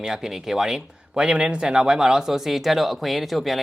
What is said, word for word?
များဖြစ်နေခဲ့ပါတယ်။ပွဲချင်းမနေ့နှစ်နောက်ပိုင်းမှာတော့ဆိုစီတက်တော့အခွင့်အရေးတချို့ပြန်